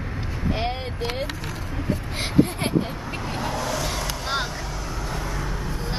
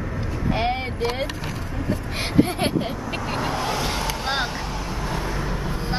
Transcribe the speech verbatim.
Hey, dude. Look.